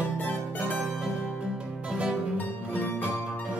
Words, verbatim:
(no speech)